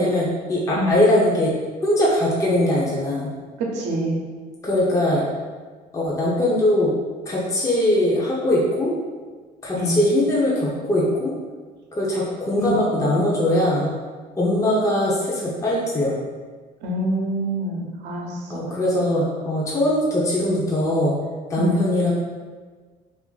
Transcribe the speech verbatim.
왜냐면 이 아 아이라는 게 혼자 갖게 된 게 아니잖아. 그치. 그러니까 어 남편도 같이 하고 있고 같이 응. 힘듦을 겪고 있고 그걸 자꾸 공감하고 나눠줘야 엄마가 스트레스가 빨리 풀려. 음, 어, 알았어. 그래서 어, 처음부터 지금부터 응. 남편이랑